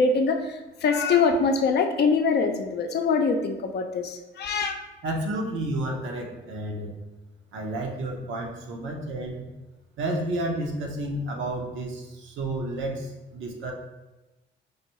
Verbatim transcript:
creating a festive atmosphere like anywhere else in the world. So, what do you think about this? Absolutely, you are correct, and I like your point so much. And as we are discussing about this, so let's discuss